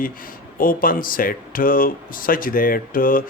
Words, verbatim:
open set uh, such that uh,